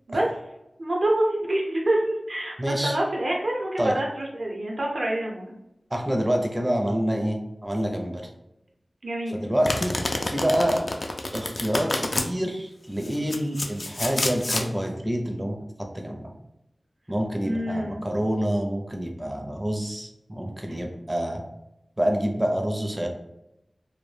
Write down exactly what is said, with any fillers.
بس الموضوع بسيط جدا. ماشي. هتطلعه في الاخر، ممكن بعدها طيب ترش يعني تعصر عليه ليمونه. احنا دلوقتي كده عملنا ايه؟ عملنا جمبري. جميل. فدلوقتي في بقى اختيار كتير لايه الحاجة الكربوهيدرات اللي ممكن تتحط جنبها. ممكن يبقى مم. مكرونة، ممكن يبقى رز، ممكن يبقى بقى نجيب بقى رز صيادة.